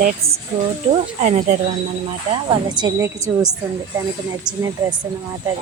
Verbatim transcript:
Let's go to another one అనమాట. వాళ్ళ చెల్లికి చూస్తుంది, తనకి నచ్చిన డ్రెస్ అనమాట.